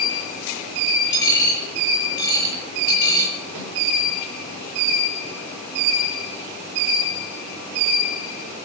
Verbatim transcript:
(no speech)